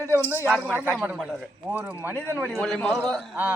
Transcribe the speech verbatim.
வந்து யாரும் மறக்க மாட்டாரு. ஒரு மனிதன் வழி